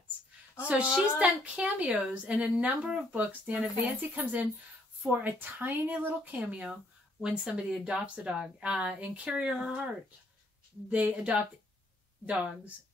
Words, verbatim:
So Aww. She's done cameos in a number of books. Dana okay. Vancy comes in for a tiny little cameo when somebody adopts a dog. Uh, in Carry Her Heart, they adopt dogs.